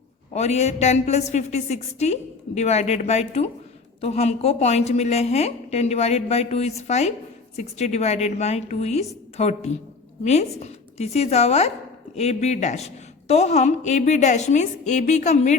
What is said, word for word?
और ये ten plus fifty sixty divided by two, तो हमको पॉइंट मिले हैं ten divided by two is five, sixty divided by two is thirty, means this is our A B dash. तो हम A B dash means A B का mid